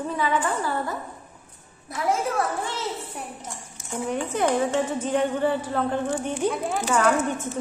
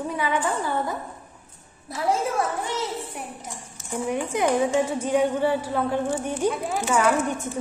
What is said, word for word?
তুমি নাড়া দাও নাড়া দাও ভালোই তো বন্ধ হয়ে গেছে সেন্টার। এবার একটু জিরার গুঁড়ো একটু লঙ্কার গুঁড়ো দিয়ে দিই, আমি দিচ্ছি।